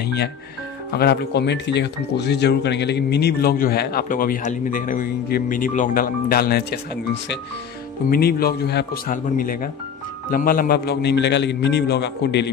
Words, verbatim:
नहीं है। अगर आप लोग कमेंट कीजिएगा तो हम कोशिश जरूर करेंगे। लेकिन मिनी ब्लॉग जो है आप लोग अभी हाल ही में देख रहे हो कि मिनी ब्लॉग डाल डाल रहे हैं छः सात दिन से, तो मिनी ब्लॉग जो है आपको साल भर मिलेगा। लंबा लंबा ब्लॉग नहीं मिलेगा, लेकिन मिनी ब्लॉग आपको डेली